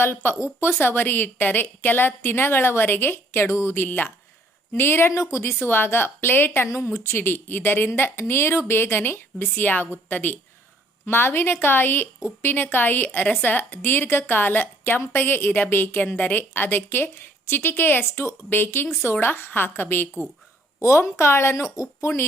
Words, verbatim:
ಸ್ವಲ್ಪ ಉಪ್ಪು ಸವರಿ ಇಟ್ಟರೆ ಕೆಲ ದಿನಗಳವರೆಗೆ ಕೆಡುವುದಿಲ್ಲ. ನೀರನ್ನು ಕುದಿಸುವಾಗ ಪ್ಲೇಟನ್ನು ಮುಚ್ಚಿಡಿ, ಇದರಿಂದ ನೀರು ಬೇಗನೆ ಬಿಸಿಯಾಗುತ್ತದೆ. ಮಾವಿನಕಾಯಿ ಉಪ್ಪಿನಕಾಯಿ ರಸ ದೀರ್ಘಕಾಲ ಕೆಂಪಗೆ ಇರಬೇಕೆಂದರೆ ಅದಕ್ಕೆ ಚಿಟಿಕೆಯಷ್ಟು ಬೇಕಿಂಗ್ ಸೋಡಾ ಹಾಕಬೇಕು. ಓಂ ಕಾಳನ್ನು ಉಪ್ಪು